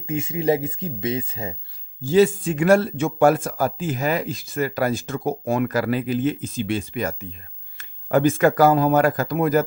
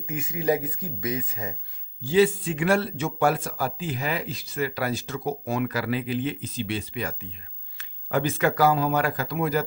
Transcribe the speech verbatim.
तीसरी लेग इसकी बेस है। ये सिग्नल जो पल्स आती है इस ट्रांजिस्टर को ऑन करने के लिए इसी बेस पे आती है। अब इसका काम हमारा ख़त्म हो जाता है।